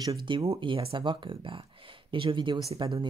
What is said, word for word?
jeux vidéo et à savoir que bah, les jeux vidéo c'est pas donné